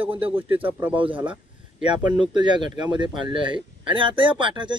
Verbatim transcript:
कोणत्या गोष्टीचा प्रभाव झाला हे आपण नुकतंच या घटकामध्ये पाहिले आहे। आणि आता या पाठाच्या